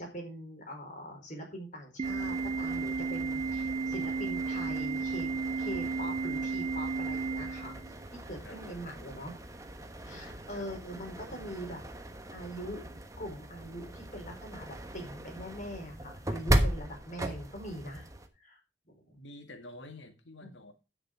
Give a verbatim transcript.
จะเป็นศิลปินต่างชาติก็ตามหรือจะเป็นศิลปินไทยเคเคป๊อปหรือทีป๊อปอะไรอย่างเงี้ยค่ะที่เกิดขึ้นใหม่ๆเนาะเออมันก็จะมีแบบอายุกลุ่มอายุที่เป็นลักษณะแบบติ่งเป็นแม่ๆค่ะอายุเป็นระดับแม่ก็มีนะมีแต่น้อยไงพี่ว่าน้อย